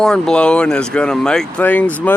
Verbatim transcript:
Horn blowing is going to make things move.